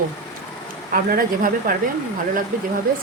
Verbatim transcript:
আপনারা যেভাবে পারবেন, ভালো লাগবে যেভাবে